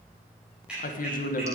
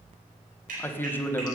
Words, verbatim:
I feel you never